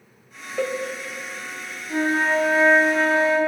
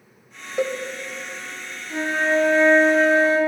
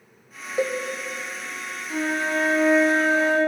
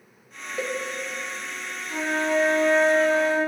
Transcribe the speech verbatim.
(no speech)